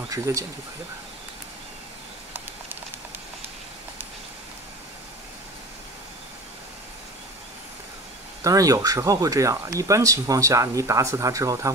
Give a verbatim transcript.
直接剪就可以了。当然有时候会这样，一般情况下你打死它之后，它